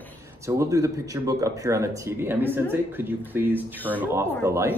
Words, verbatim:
So we'll do the picture book up here on the T V. Emi mm-hmm. Sensei, could you please turn sure. off the light?